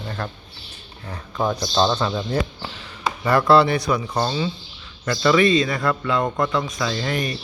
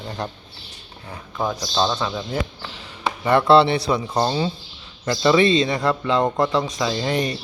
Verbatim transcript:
นะครับก็จะต่อลักษณะแบบนี้แล้วก็ในส่วนของแบตเตอรี่นะครับเราก็ต้องใส่ให้